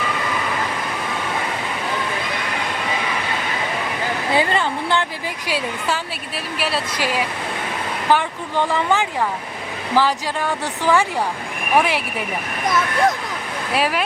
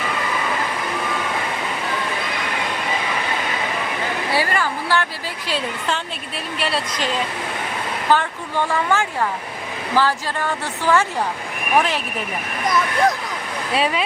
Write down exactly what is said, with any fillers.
Emirhan bunlar bebek şeyleri. Sen de gidelim gel hadi şeye. Parkurlu olan var ya. Macera adası var ya. Oraya gidelim. Evet.